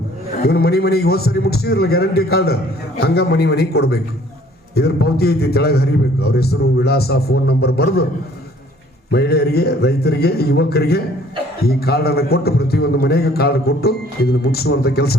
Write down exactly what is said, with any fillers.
ಇವನು ಮನಿ ಮನಿಗೆ ಹೋದ್ ಸರಿ ಮುಗಿಸಿದ್ರಲ್ಲ ಗ್ಯಾರಂಟಿ ಕಾರ್ಡ್, ಹಂಗ ಮನಿ ಮನಿಗೆ ಕೊಡ್ಬೇಕು. ಇದ್ರ ಪಾವತಿ ಐತಿ, ತೆಳಗೆ ಹರಿಬೇಕು. ಅವ್ರ ಹೆಸರು, ವಿಳಾಸ, ಫೋನ್ ನಂಬರ್ ಬರೆದು ಮಹಿಳೆಯರಿಗೆ, ರೈತರಿಗೆ, ಯುವಕರಿಗೆ ಈ ಕಾರ್ಡನ್ನು ಕೊಟ್ಟು ಪ್ರತಿಯೊಂದು ಮನೆಗೆ ಕಾರ್ಡ್ ಕೊಟ್ಟು ಇದನ್ನು ಮುಗಿಸುವಂತ ಕೆಲಸ